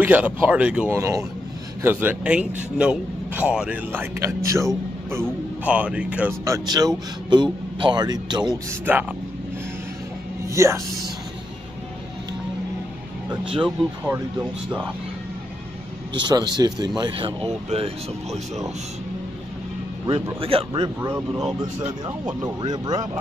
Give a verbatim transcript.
We got a party going on, because there ain't no party like a Joe Boo party, because a Joe Boo party don't stop. Yes, a Joe Boo party don't stop. Just trying to see if they might have Old Bay someplace else. Rib rub. They got rib rub and all this, that. I don't want no rib rub.